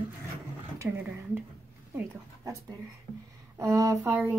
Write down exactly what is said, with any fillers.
Turn it around. There you go. That's better. Uh, firing